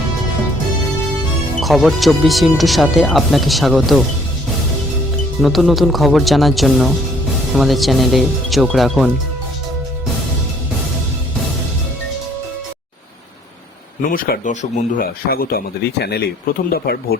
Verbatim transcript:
খবর চব্বিশ ইন্টুর সাথে আপনাকে স্বাগত। নতুন নতুন খবর জানার জন্য আমাদের চ্যানেলে চোখ রাখুন। নমস্কার দর্শক বন্ধুরা, স্বাগত আমাদের এই চ্যানেলে। প্রথম দফার ভোট